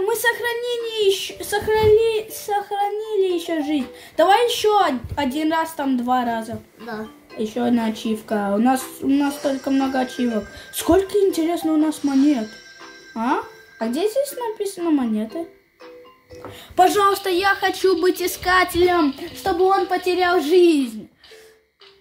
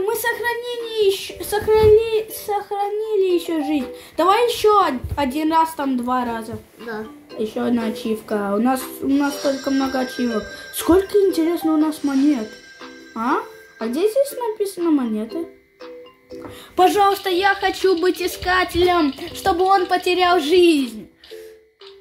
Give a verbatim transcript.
Мы сохранили еще, сохранили, сохранили еще жизнь. Давай еще один раз, там два раза. Да. Еще одна ачивка. У нас, у нас только много ачивок. Сколько, интересно, у нас монет? А? А где здесь написано монеты? Пожалуйста, я хочу быть искателем, чтобы он потерял жизнь.